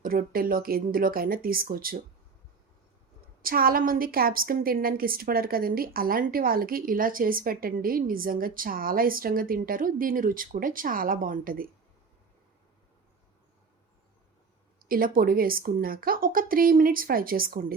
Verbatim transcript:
రొట్టెల్లోకి ఎందులోకైనా తీసుకోవచ్చు. చాలామంది క్యాప్సికమ్ తినడానికి ఇష్టపడరు కదండి, అలాంటి వాళ్ళకి ఇలా చేసి పెట్టండి, నిజంగా చాలా ఇష్టంగా తింటారు. దీని రుచి కూడా చాలా బాగుంటుంది. ఇలా పొడి వేసుకున్నాక ఒక త్రీ మినిట్స్ ఫ్రై చేసుకోండి.